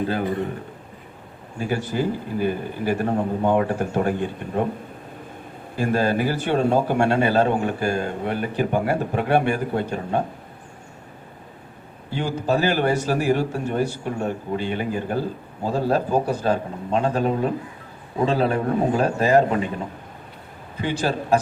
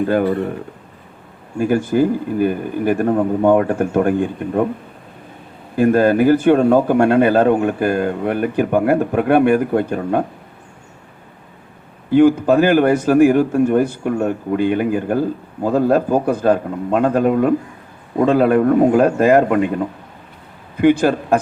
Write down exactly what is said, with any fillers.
என்ற ஒரு நிகழ்ச்சியை இந்த இந்த தினம் நமது மாவட்டத்தில் தொடங்கி இருக்கின்றோம். இந்த நிகழ்ச்சியோட நோக்கம் என்னன்னு எல்லாரும் உங்களுக்கு விளக்கியிருப்பாங்க. இந்த ப்ரோக்ராம் எதுக்கு வைக்கிறோம்னா, யூத் பதினேழு வயசுலேருந்து இருபத்தஞ்சி வயசுக்குள்ள இருக்கக்கூடிய இளைஞர்கள் முதல்ல ஃபோக்கஸ்டாக இருக்கணும். மனதளவிலும் உடல் அளவிலும் உங்களை தயார் பண்ணிக்கணும். ஃப்யூச்சர்